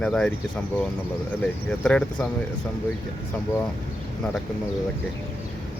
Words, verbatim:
അതായിരിക്കും സംഭവം എന്നുള്ളത് അല്ലേ? എത്രയിടത്ത് സംഭവിക്കും സംഭവം നടക്കുന്നത് ഇതൊക്കെ